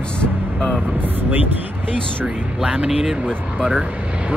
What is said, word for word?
of flaky pastry laminated with butter.